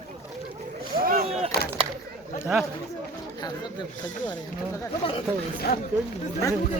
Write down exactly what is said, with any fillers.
Ha?